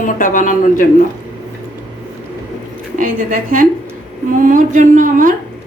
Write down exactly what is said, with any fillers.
মোটা বানানোর জন্য। এই যে দেখেন মোমোর জন্য আমার